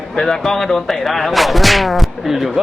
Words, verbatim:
เป็นตากล้องก็โดนเตะได้ครับผมอยู่ๆก็